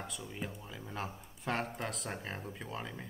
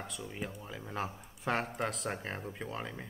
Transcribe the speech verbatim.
ဆိုပြီးရောက်သွားလိမ့်မယ်နော် fast third second ဆိုဖြစ်သွားလိမ့်မယ်